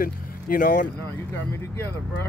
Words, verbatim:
You know. No, you got me together, bro.